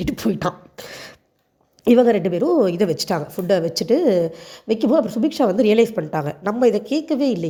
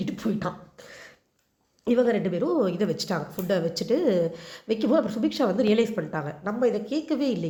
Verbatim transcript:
இது போயிட்டான். இவங்க ரெண்டு பேரும் இதை வச்சுட்டாங்க, ஃபுட்டை வச்சுட்டு வைக்கும்போது அப்புறம் சுபிக்ஷா வந்து ரியலைஸ் பண்ணிட்டாங்க, நம்ம இதை கேட்கவே இல்லை,